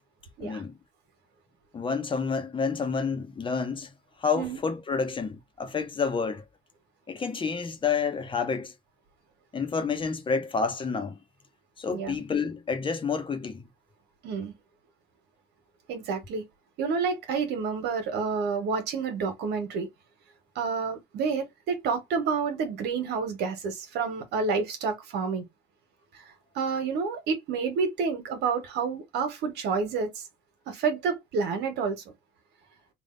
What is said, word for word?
I Yeah. mean, when someone when someone learns how Hmm. food production affects the world, it can change their habits. Information spread faster now, so Yeah. people adjust more quickly. Mm. Exactly. You know, like I remember uh, watching a documentary uh, where they talked about the greenhouse gases from uh, livestock farming. Uh, you know, it made me think about how our food choices affect the planet also.